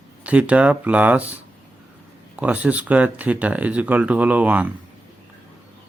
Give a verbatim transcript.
Theta plus cos square theta is equal to হলো one.